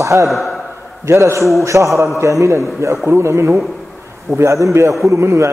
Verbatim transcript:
الصحابة جلسوا شهرا كاملا يأكلون منه، وبعدين بيأكلوا منه يعني